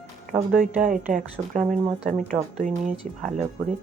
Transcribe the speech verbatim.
টক দইটা এটা একশো গ্রামের মতো আমি টক দই নিয়েছি, ভালো করে